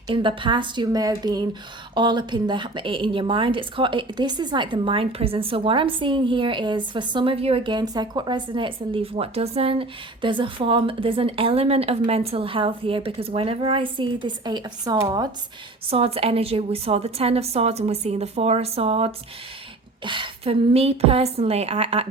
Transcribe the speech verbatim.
In the past, you may have been all up in the in your mind. It's called it, this is like the mind prison. So what I'm seeing here is, for some of you, again, take what resonates and leave what doesn't. There's a form, there's an element of mental health here, because whenever I see this Eight of Swords, Swords energy, we saw the Ten of Swords and we're seeing the Four of Swords. For me personally, I, I